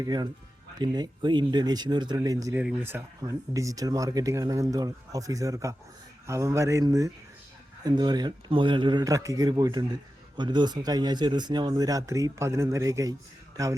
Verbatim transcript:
ാണ് പിന്നെ ഇന്തോനേഷ്യയിൽ ഒരുത്തരുണ്ട് engineering visa, അവൻ ഡിജിറ്റൽ മാർക്കറ്റിംഗ് അങ്ങനെ എന്തോ ഓഫീസർക്കാണ്. അവൻ വരെ ഇന്ന് എന്താ പറയുക മുതലാളിയുടെ ട്രക്കിൽ കയറി പോയിട്ടുണ്ട്. ഒരു ദിവസം കഴിഞ്ഞ ആഴ്ച ഒരു ദിവസം ഞാൻ വന്നത് രാത്രി പതിനൊന്നരയൊക്കെ ആയി. രാവിലെ